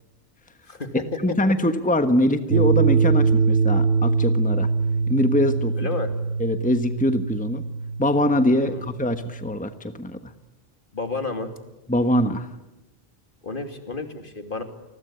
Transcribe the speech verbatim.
Eskiden bir tane çocuk vardı Melih diye, o da mekan açmış mesela Akçapınar'a. Emir Beyazıt Öyle okuyor. mi? Evet, ezikliyorduk biz onu. Bavana diye kafe açmış orada Akçapınar'da. Babana mı? Bavana. O ne biçim, o ne biçim bir şey? Bana